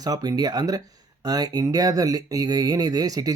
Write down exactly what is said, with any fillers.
of India ಅಂದರೆ ಇಂಡಿಯಾದಲ್ಲಿ ಈಗ ಏನಿದೆ ಸಿಟಿಜನ್